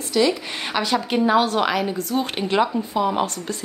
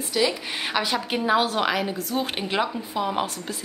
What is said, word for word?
günstig, aber ich habe genauso eine gesucht, in Glockenform, auch so ein bisschen